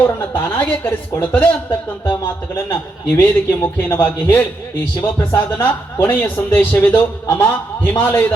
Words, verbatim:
ಅವರನ್ನ ತಾನಾಗೆ ಕರೆಸಿಕೊಳ್ಳುತ್ತದೆ ಅಂತಕ್ಕಂತ ಮಾತುಗಳನ್ನ ಈ ವೇದಿಕೆ ಮುಖೇನವಾಗಿ ಹೇಳಿ ಈ ಶಿವಪ್ರಸಾದನ ಕೊನೆಯ ಸಂದೇಶವಿದು. ಅಮ್ಮ ಹಿಮಾಲಯದ